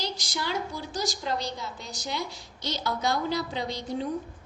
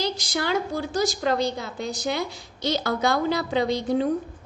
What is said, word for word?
એક ક્ષણ પૂરતું જ પ્રવેગ આપે છે, એ અગાઉના પ્રવેગનું